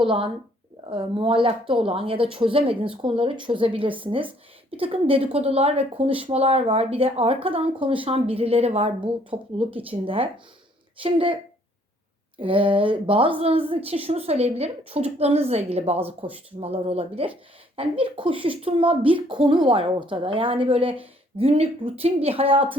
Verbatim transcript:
olan, e, muallakta olan ya da çözemediğiniz konuları çözebilirsiniz. Bir takım dedikodular ve konuşmalar var. Bir de arkadan konuşan birileri var bu topluluk içinde. Şimdi e, bazılarınız için şunu söyleyebilirim. Çocuklarınızla ilgili bazı koşturmalar olabilir. Yani bir koşuşturma, bir konu var ortada. Yani böyle günlük rutin bir hayatın